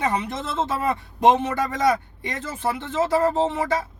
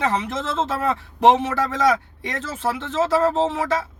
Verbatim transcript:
સમજો છો તો તમે બહુ મોટા પેલા એ જો સંત જો તમે બહુ મોટા